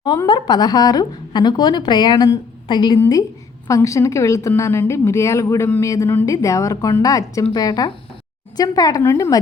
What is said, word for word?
November పదహారు అనుకోని ప్రయాణం తగిలింది. ఫంక్షన్కి వెళుతున్నానండి. మిర్యాలగూడెం మీద నుండి దేవరకొండ, అచ్చంపేట, అచ్చంపేట నుండి